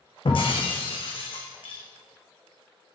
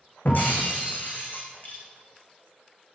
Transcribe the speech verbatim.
(no speech)